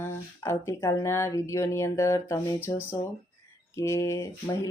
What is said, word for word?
આવતીકાલના વિડીયોની અંદર તમે જોશો કે મહિલા